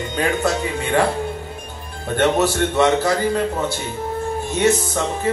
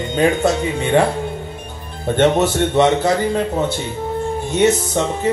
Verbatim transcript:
मेड़ता की मीरा, जब वो श्री द्वारकानी में पहुंची, ये सबके